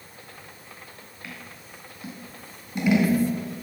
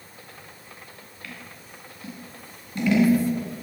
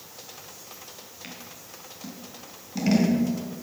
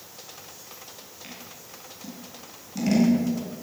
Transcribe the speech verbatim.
(no speech)